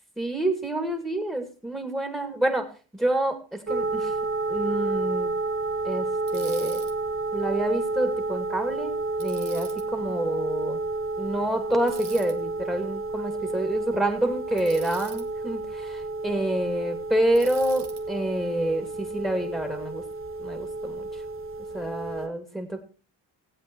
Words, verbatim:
Sí, sí, obvio, sí, es muy buena. Bueno, yo es que, mm, este, la había visto tipo en cable, y así como no toda seguida, literal, como episodios random que daban. Eh, pero eh, sí, sí la vi, la verdad, me gustó, me gustó mucho. O sea, siento